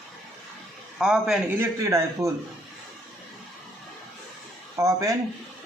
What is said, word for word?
of an electric dipole of an